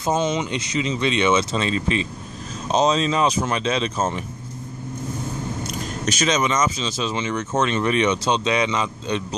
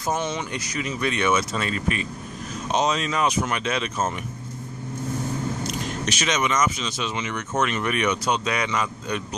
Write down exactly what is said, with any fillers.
phone is shooting video at ten eighty p. All I need now is for my dad to call me. It should have an option that says when you're recording video, tell dad not... Uh,